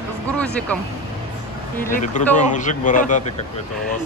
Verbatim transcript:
С грузиком. Или, Или другой мужик бородатый какой-то у вас.